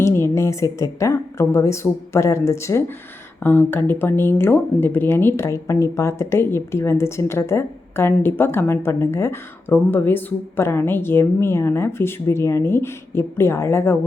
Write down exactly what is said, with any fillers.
மீன் எண்ணெயை சேர்த்துக்கிட்டேன். ரொம்பவே சூப்பராக இருந்துச்சு. கண்டிப்பாக நீங்களும் இந்த பிரியாணி ட்ரை பண்ணி பார்த்துட்டு எப்படி வந்துச்சுன்றதை கண்டிப்பாக கமெண்ட் பண்ணுங்கள். ரொம்பவே சூப்பரான எம்மியான ஃபிஷ் பிரியாணி எப்படி அழகாக